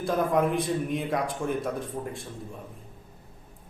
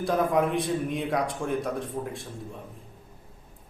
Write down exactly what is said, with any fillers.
তারা পারমিশন নিয়ে কাজ করে তাদের প্রোটেকশন দিব আমি।